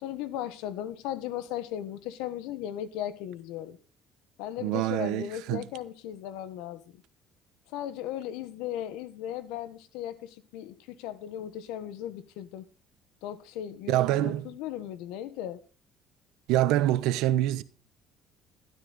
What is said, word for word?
Sonra bir başladım. Sadece mesela şey Muhteşem Yüzyıl yemek yerken izliyorum. Ben de bir de şey var, Vay. yemek yerken bir şey izlemem lazım. Sadece öyle izleye izleye ben işte yaklaşık bir iki üç hafta önce Muhteşem Yüzyıl'ı bitirdim. Dok şey Ya yüz yüz ben otuz bölüm müydü neydi? ya ben Muhteşem Yüzyıl